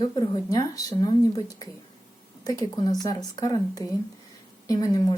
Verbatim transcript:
Доброго дня, шановні батьки! Так як у нас зараз карантин, і ми не можемо